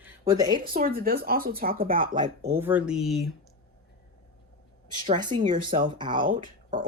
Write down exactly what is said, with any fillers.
With the Eight of Swords, it does also talk about like overly stressing yourself out or